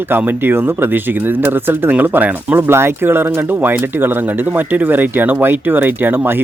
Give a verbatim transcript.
Comment ചെയ്യുമെന്ന് പ്രതീക്ഷിക്കുന്നു. ഇതിൻ്റെ റിസൾട്ട് നിങ്ങൾ പറയണം. നമ്മൾ ബ്ലാക്ക് കളറും കണ്ടു, വയലറ്റ് കളറും കണ്ടു. ഇത് മറ്റൊരു വെറൈറ്റിയാണ്, വൈറ്റ് വെറൈറ്റിയാണ്. മഹി